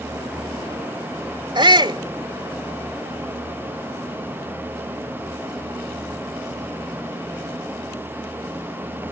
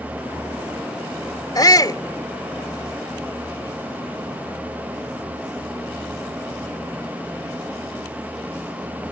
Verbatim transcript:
Hey!